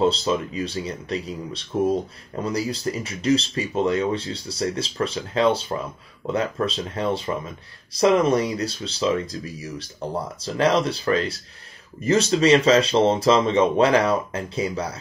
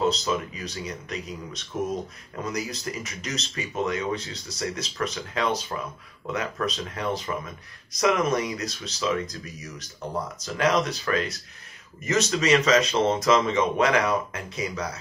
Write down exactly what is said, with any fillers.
Post started using it and thinking it was cool. And when they used to introduce people, they always used to say, this person hails from, or that person hails from. And suddenly this was starting to be used a lot. So now this phrase used to be in fashion a long time ago, went out and came back.